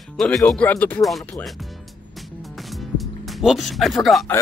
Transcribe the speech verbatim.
Let me go grab the piranha plant. Whoops, I forgot. I